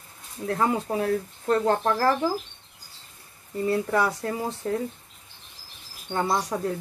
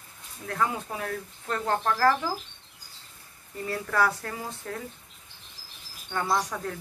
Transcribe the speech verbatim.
Dejamos con el fuego apagado y mientras hacemos el, la masa del